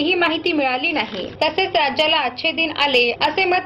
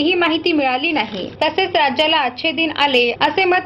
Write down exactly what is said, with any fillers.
ही माहिती मिळाली नाही. तसेच राज्याला आजचे दिन आले असे मत